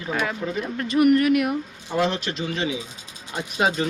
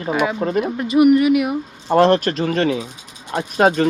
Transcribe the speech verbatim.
এটা লক করে দিবেন। তারপর ঝুনঝুনিও আবার হচ্ছে ঝুনঝুনি। আচ্ছা